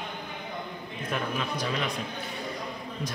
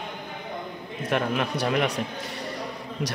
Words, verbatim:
দাঁড়ান না, ঝামেলা আছে।